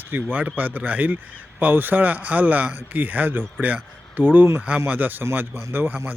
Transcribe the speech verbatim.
ची वाट पाहत राहील. पावसाळा आला की ह्या झोपड्या तोडून हा माझा समाज बांधव, हा माझा